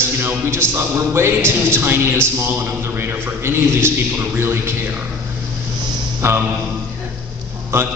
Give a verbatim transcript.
You know, we just thought we're way too tiny and small and under the radar for any of these people to really care. Um,